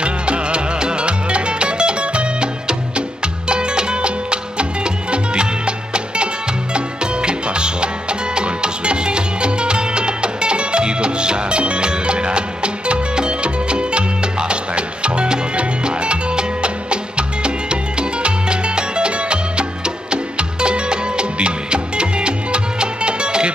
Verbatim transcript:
Ya con el verano hasta el fondo del mar. Dime,